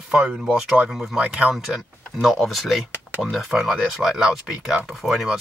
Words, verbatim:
phone whilst driving with my accountant. Not obviously on the phone like this, like loudspeaker, before anyone's